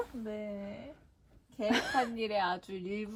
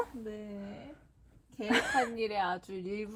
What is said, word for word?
네. 계획한 일에 아주 일부